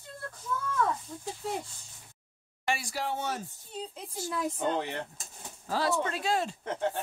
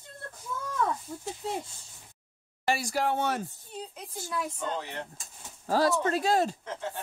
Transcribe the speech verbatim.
Do the claw with the fish. Daddy's got one. It's, it's a nice one. Oh, yeah. Oh, that's pretty good.